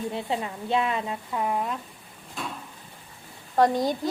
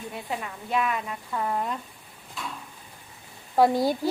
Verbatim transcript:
อยู่ในสนามหญ้านะคะตอนนี้ที่